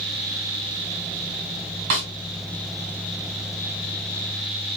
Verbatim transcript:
(no speech)